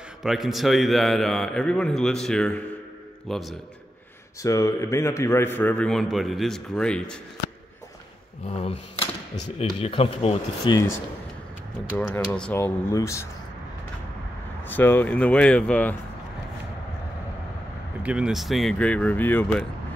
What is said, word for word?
But I can tell you that uh, everyone who lives here loves it. So it may not be right for everyone, but it is great. Um, if, if you're comfortable with the fees, the door handle's all loose. So in the way of, uh, I've given this thing a great review, but